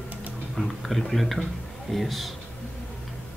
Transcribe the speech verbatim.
on calculator. Yes.